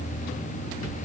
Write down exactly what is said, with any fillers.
(no speech)